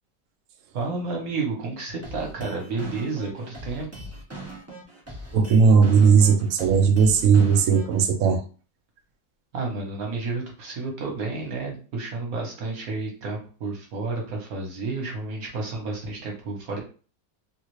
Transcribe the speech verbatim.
Fala, meu amigo, como que você tá, cara? Beleza? Quanto tempo? Ô, primo, beleza, tô com saudade de você, e você, como você tá? Ah, mano, na medida do possível eu tô bem, né? Puxando bastante aí tempo por fora pra fazer, ultimamente passando bastante tempo fora.